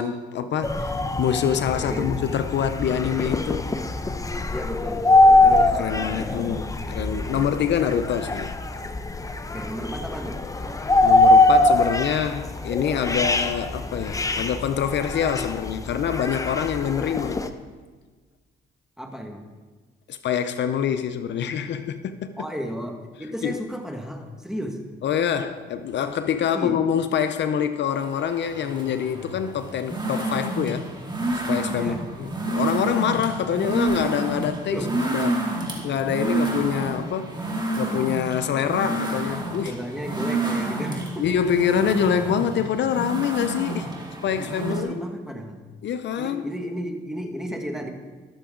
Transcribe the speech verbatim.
apa musuh salah satu musuh terkuat di anime itu. Ya betul. Oh, keren banget tuh. Keren. Nomor tiga Naruto sih. Ya, nomor empat apa tuh? Nomor empat sebenarnya ini agak apa ya? Agak kontroversial sebenarnya karena banyak orang yang menerima. Apa ya? Spy X Family sih sebenarnya. Oh iya, itu saya suka padahal serius. Oh iya, ketika aku ngomong Spy X Family ke orang-orang ya yang menjadi itu kan top sepuluh, top lima ku ya, Spy X Family. Orang-orang marah katanya nggak nggak ada nggak ada taste, nggak ada nggak ada ini nggak punya apa, nggak punya selera katanya. Katanya jelek kayak gitu. Iya pikirannya jelek banget ya, padahal rame nggak sih Spy X Family? Seru banget padahal. Iya kan? Ini ini ini ini saya cerita di